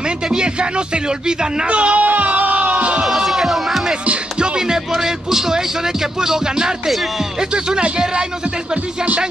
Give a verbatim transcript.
Mente vieja, no se le olvida nada. ¡No! Así que no mames. Yo vine por el puto hecho de que puedo ganarte. Sí. Esto es una guerra y no se desperdician tan